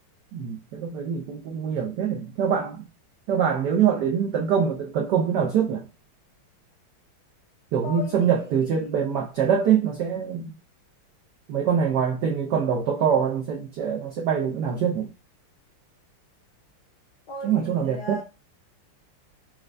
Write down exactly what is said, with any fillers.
Ừ, thế tôi thấy thì cũng cũng nguy hiểm thế. Theo bạn, theo bạn nếu như họ đến tấn công thì tấn công cái nào trước nhỉ? Kiểu như xâm nhập từ trên bề mặt trái đất ấy, nó sẽ mấy con hành ngoài hành tinh, cái con đầu to to nó sẽ sẽ- nó sẽ bay đến cái nào trước nhỉ? Tôi Chắc là chỗ nào thì đẹp nhất?